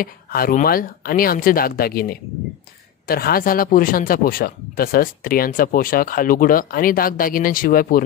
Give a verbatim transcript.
हा रुमाल आणि आमचे दागदागिने. तर हा झाला पुरुषांचा पोशाख. तसंच स्त्रियांचा पोशाख हा लुगडं आणि दागदागिन्यांशिवाय पूर्ण